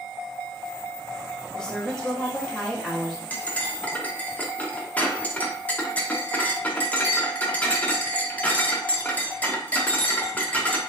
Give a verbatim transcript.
The servants will have their quiet hours.